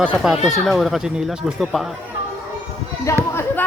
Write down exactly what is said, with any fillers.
Sapatos sila, wala ka chinilas, gusto pa. Hindi ako makasira.